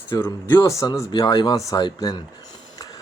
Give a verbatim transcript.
istiyorum diyorsanız bir hayvan sahiplenin.